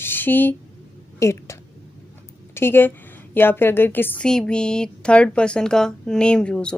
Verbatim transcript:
She, it, ठीक है। या फिर अगर किसी भी थर्ड पर्सन का नेम यूज़ हो